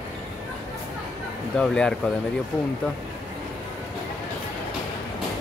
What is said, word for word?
Doble arco de medio punto.